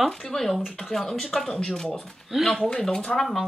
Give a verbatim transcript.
기분이 너무 좋다. 그냥 음식 같은 음식을 먹어서. 그냥 거기 너무 사람 많고